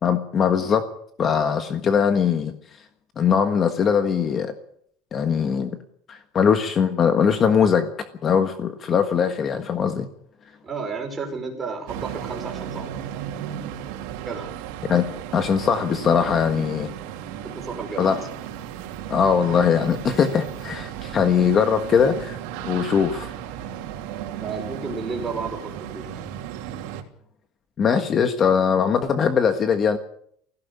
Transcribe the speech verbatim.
ما ما بالظبط عشان كده يعني النوع من الأسئلة ده بي يعني ملوش ملوش نموذج في الأول في الأول في الآخر، يعني فاهم قصدي؟ اه يعني انت شايف ان انت هتضحي بخمسة عشان صاحبك؟ جدع. يعني عشان صاحبي الصراحة يعني. تكون صاحب لا، جامد. اه والله يعني. يعني جرب كده وشوف. ممكن بالليل بقى بقعد افكر فيها. ماشي قشطة، أنا عامة بحب الأسئلة دي يعني.